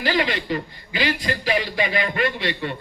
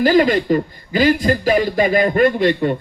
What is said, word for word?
ನಿಲ್ಲಬೇಕು, green signal ಇದ್ದಾಗ ಹೋಗಬೇಕು.